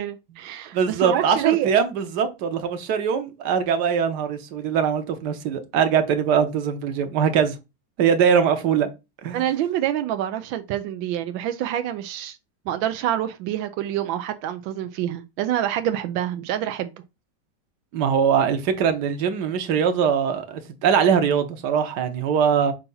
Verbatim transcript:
بس ما بالضبط اعرفش عشر ليه. أيام بالضبط والّا خمستاشر يوم، أرجع بقى يا نهار أسود! إيه اللي أنا عملته في نفسي ده؟ أرجع تاني بقى أنتظم في الgym وهكذا، هي دايرة مقفولة. أنا الgym دايمًا ما باعرفش ألتزم بيه، يعني باحسه حاجة مش ما أقدرش أروح بيها كل يوم أو حتى أنتظم فيها، لازم أبقى حاجة باحبها، مش قادرة أحبه. ما هو الفكرة إن الgym مش رياضة تتقال عليها رياضة صراحة، يعني هو